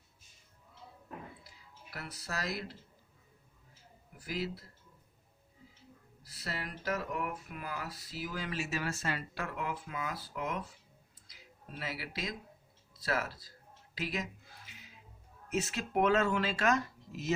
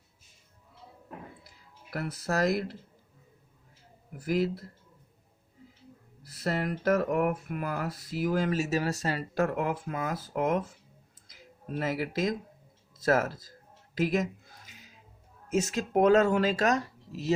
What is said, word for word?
coincide with center of mass U M लिख दिया मैंने, center of mass of negative charge। ठीक है, इसके पोलर होने का